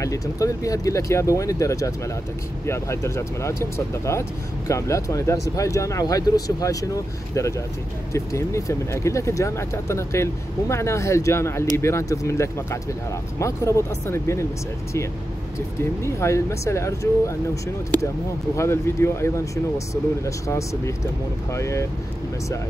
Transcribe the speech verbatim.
اللي تنقبل بها تقول لك يابا وين الدرجات مالاتك؟ يابا هاي الدرجات مالاتي مصدقات وكاملات وانا دارس بهاي الجامعه وهاي دروسي وهاي شنو درجاتي، تفتهمني؟ فمن اقول لك الجامعه تعطي نقل مو معناها الجامعه اللي بإيران تضمن لك مقعد في العراق، ماكو ربط اصلا بين المسالتين، تفتهمني؟ هاي المساله ارجو انه شنو تفتهموها، وهذا الفيديو ايضا شنو وصلوه للاشخاص اللي يهتمون بهاي المسائل.